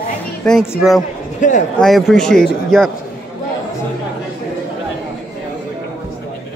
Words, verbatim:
Thanks, bro. I appreciate it. Yup.